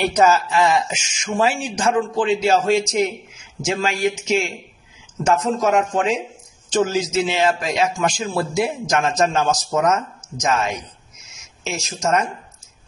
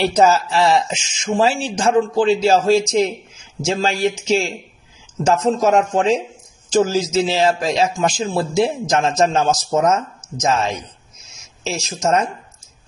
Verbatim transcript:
এটা সময় নির্ধারণ করে দেওয়া হয়েছে যে মাইয়েতকে দাফন করার পরে চল্লিশ দিনে এক মাসের মধ্যে জানাজার নামাজ পড়া যায়। এই সুতরাং